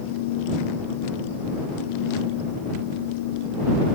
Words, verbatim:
(no speech)